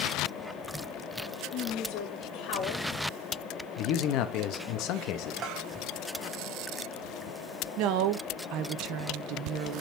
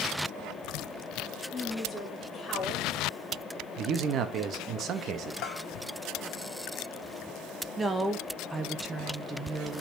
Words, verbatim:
The using up is, in some cases. No, I returned demurely.